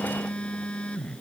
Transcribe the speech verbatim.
(no speech)